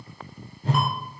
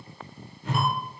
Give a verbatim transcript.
(no speech)